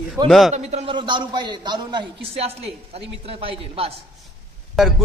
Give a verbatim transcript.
मित्रांबरोबर दारू पाहिजे, दारू नाही, किस्से असले तरी मित्र पाहिजे, बस.